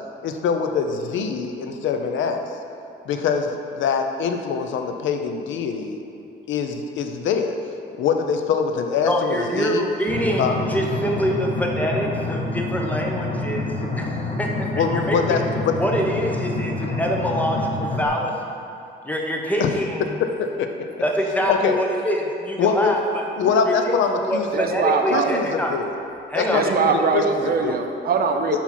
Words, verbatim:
is spelled with a Z instead of an S, because that influence on the pagan deity is is there. Whether they spell it with an S oh, or a Z. You're reading um, just simply the phonetics of different languages. well, you're what, that, but, what it is, is it's an etymological fallacy. You're, you're taking, that's exactly okay. what it is. You can well, laugh, but well, that's what I'm accused of. That's why I brought it earlier. Hold on, real